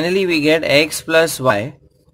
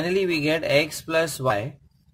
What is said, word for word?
Finally we get x plus y